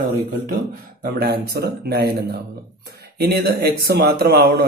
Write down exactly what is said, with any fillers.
or equal to നമ്മുടെ answer nine എന്നാവുന്നു. ഇനി ഇത് എക്സ് മാത്രമാവണോ